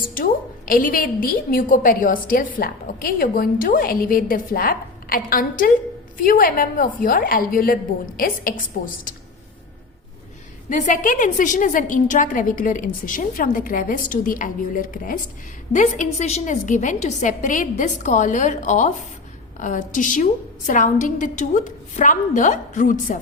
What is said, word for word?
to elevate the mucoperiosteal flap. Okay, you're going to elevate the flap at until few mm of your alveolar bone is exposed. The second incision is an intraclavicular incision from the crevice to the alveolar crest. This incision is given to separate this collar of uh, tissue surrounding the tooth from the root surface.